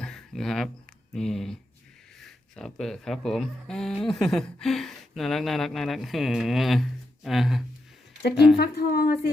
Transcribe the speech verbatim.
นะครับนี่สาวเปิดครับผมน่ารักน่ารักน่ารักอ่าจะกินฟักทองสิ